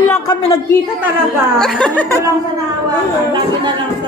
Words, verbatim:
lang kami nagkita talaga. Hindi ko lang sa nawa. Lagi na lang sa